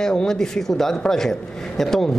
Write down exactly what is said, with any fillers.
é uma dificuldade para a gente. Então,